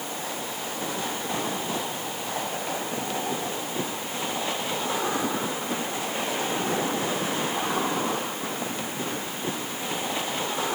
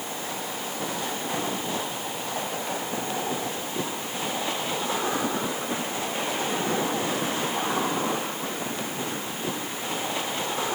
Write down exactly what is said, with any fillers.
(no speech)